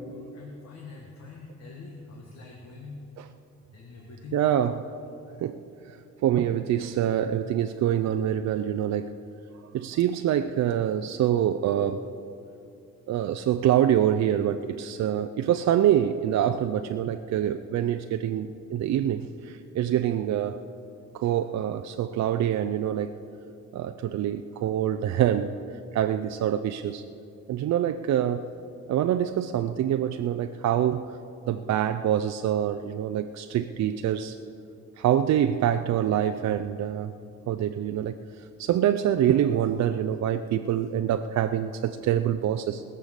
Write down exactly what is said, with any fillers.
I'm fine, I'm fine. Tell me, how's life going? Tell me everything. Yeah, for me, everything is uh, everything is going on very well. You know, like it seems like uh, so uh, uh, so cloudy over here, but it's uh, it was sunny in the afternoon. But you know, like uh, when it's getting in the evening, it's getting uh, co- uh, so cloudy and you know, like uh, totally cold and having these sort of issues. And you know, like uh, I want to discuss something about you know, like how the bad bosses or you know, like strict teachers how they impact our life and uh, how they do you know like sometimes I really wonder you know why people end up having such terrible bosses